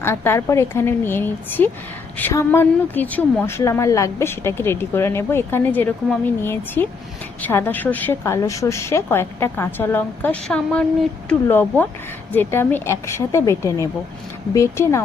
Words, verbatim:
আর তারপর এখানে নিয়ে নিচ্ছি সামান্য কিছু মশলা আমার লাগবে, সেটাকে রেডি করে নেব। এখানে যেরকম আমি নিয়েছি সাদা সর্ষে, কালো সর্ষে, কয়েকটা কাঁচা লঙ্কা, সামান্য একটু লবণ, যেটা আমি একসাথে বেটে নেব। বেটে না